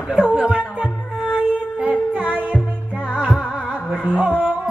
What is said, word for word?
ตัวจะไกลแต่ใจไม่จาก